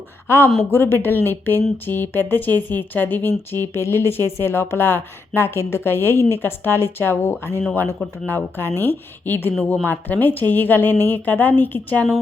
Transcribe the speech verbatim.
ఆ ముగ్గురు బిడ్డల్ని పెంచి పెద్ద చేసి చదివించి పెళ్ళిళ్ళు చేసే లోపల నాకెందుకయ్యే ఇన్ని కష్టాలు ఇచ్చావు అని నువ్వు అనుకుంటున్నావు. కానీ ఇది నువ్వు మాత్రమే చెయ్యగలని కదా నీకు ఇచ్చాను.